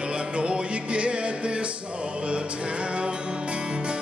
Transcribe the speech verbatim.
Well, I know you get this all the time.